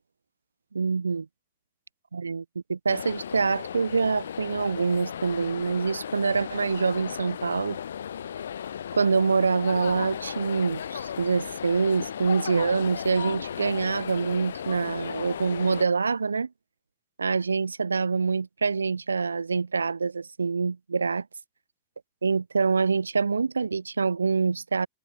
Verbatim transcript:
Uhum. É, porque peça de teatro eu já tenho algumas também, mas isso quando eu era mais jovem em São Paulo, quando eu morava lá, eu tinha uns dezesseis, quinze anos, e a gente ganhava muito na. Eu modelava, né? A agência dava muito pra gente as entradas assim, grátis. Então a gente ia muito ali, tinha alguns teatros